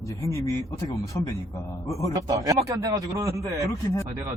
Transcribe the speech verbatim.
이제 형님이 어떻게 보면 선배니까 어렵다. 밖에 안 돼가지고 그러는데 그렇긴 해. 아, 내가